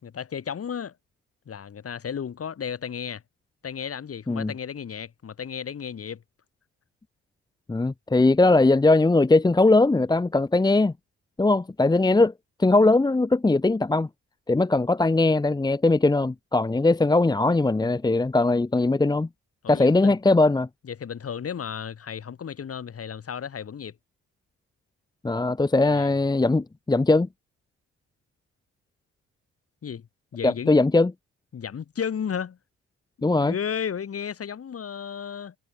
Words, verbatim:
người ta chơi trống á là người ta sẽ luôn có đeo tai nghe. Tai nghe làm gì? Không ừ. phải tai nghe để nghe nhạc, mà tai nghe để nghe nhịp. Ừ. Thì cái đó là dành cho những người chơi sân khấu lớn thì người ta mới cần tai nghe, đúng không? Tại tai nghe nó sân khấu lớn nó rất nhiều tiếng tạp âm thì mới cần có tai nghe để nghe cái metronome. Còn những cái sân khấu nhỏ như mình thì cần là cần gì metronome? Ca sĩ đứng hát kế bên mà. Vậy thì bình thường nếu mà thầy không có metronome thì thầy làm sao để thầy vững nhịp? Đó, tôi sẽ dậm dậm chân. Gì? Dậm, dậm, tôi dậm chân. Dậm chân hả? Đúng rồi. Ghê vậy, nghe sao giống uh,